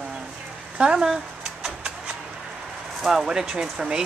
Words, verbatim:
Uh, Karma! Wow, what a transformation.